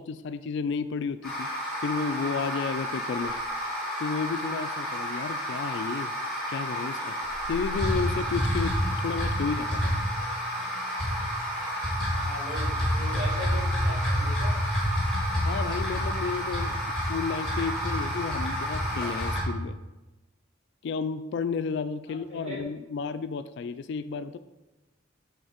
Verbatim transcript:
जो सारी चीज़ें नहीं पड़ी होती थी, फिर वो वो आ जाएगा पेपर में, तो वो भी थोड़ा ऐसा होता है यार क्या है ये, क्या करें इसका, तो भी फिर वो उनसे पूछ के थोड़ा बहुत हो ही जाता है। हाँ भाई मतलब मेरे तो स्कूल लाइफ के एक तो हम बहुत खेले हैं स्कूल में, कि हम पढ़ने से ज़्यादा खेल और मार भी बहुत खाई है। जैसे एक बार मतलब